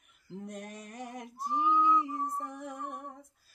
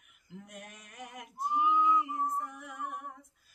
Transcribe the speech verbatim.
Let Jesus